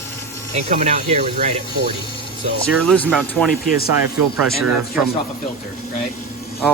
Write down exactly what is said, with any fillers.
and coming out here was right at forty. So, so you're losing about twenty P S I of fuel pressure. And that's just from off a filter, right?